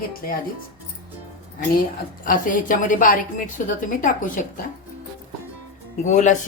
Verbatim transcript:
घेतलंय आधीच आणि असे ह्याच्यामध्ये बारीक मीठ सुद्धा तुम्ही टाकू शकता. गोल अशी